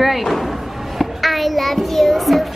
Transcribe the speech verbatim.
Right. I love you, Sophia.